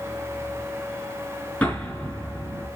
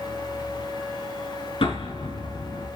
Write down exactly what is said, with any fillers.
(no speech)